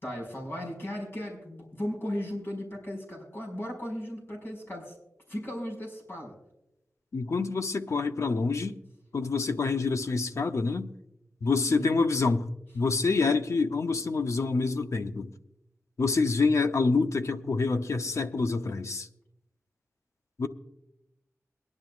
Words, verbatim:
Tá, eu falo, ah, ele quer, ele quer, vamos correr junto ali para aquela escada. Corre, bora correr junto para aquela escada. Fica longe dessa espada. Enquanto você corre para longe, enquanto você corre em direção à escada, né? Você tem uma visão. Você e Eric, ambos têm uma visão ao mesmo tempo. Vocês veem a, a luta que ocorreu aqui há séculos atrás.